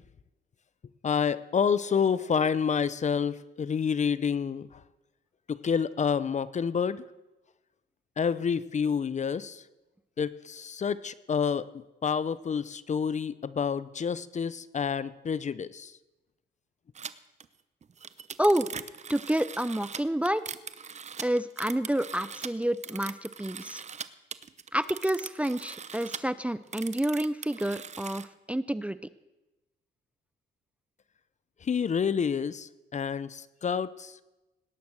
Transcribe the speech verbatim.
I also find myself rereading To Kill a Mockingbird every few years. It's such a powerful story about justice and prejudice. Oh, To Kill a Mockingbird is another absolute masterpiece. Atticus Finch is such an enduring figure of integrity. He really is, and Scouts.